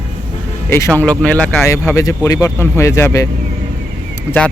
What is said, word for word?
এই সংলগ্ন এলাকা এভাবে যে পরিবর্তন হয়ে যাবে, যা